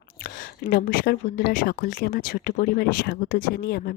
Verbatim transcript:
নমস্কার বন্ধুরা, সকলকে আমার ছোট্ট পরিবারে স্বাগত জানিয়ে আমার